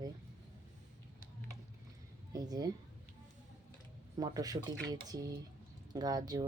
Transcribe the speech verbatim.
এই যে মটরশুঁটি দিয়েছি, গাজর,